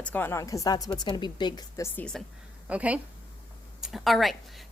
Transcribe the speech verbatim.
what's going on, because that's what's going to be big this season. Okay? All right.